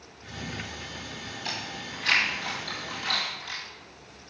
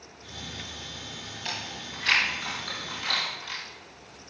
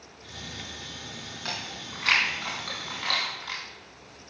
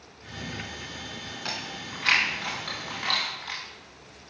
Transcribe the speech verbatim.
(no speech)